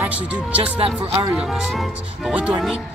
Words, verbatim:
actually do just that for our younger siblings. But what do I mean?